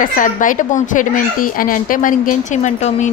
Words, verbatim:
ప్రసాద్ బయట భోంచేయడం ఏంటి అని అంటే మరి ఇంకేం చేయమంటావు? మీ